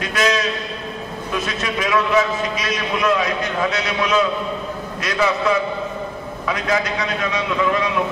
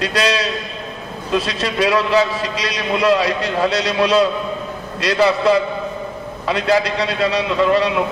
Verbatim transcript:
तिथे सुशिक्षित बेरोजगार शिकलेली मुलं, आय टी झालेली मुलं येत असतात आणि त्या ठिकाणी त्यांना सर्वांना